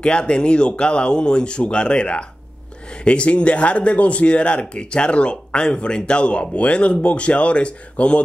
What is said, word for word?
que ha tenido cada uno en su carrera. Y sin dejar de considerar que Charlo ha enfrentado a buenos boxeadores como